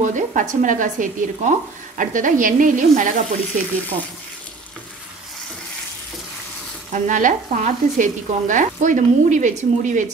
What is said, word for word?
போது பச்சை மிளகாய் சேர்த்திருக்கோம். அடுத்ததா எண்ணெயிலயும் மிளகாய் பொடி சேர்த்திருக்கோம். அதனால பார்த்து சேர்த்திக்கோங்க. இப்போ இத மூடி வச்சு மூடி வச்சு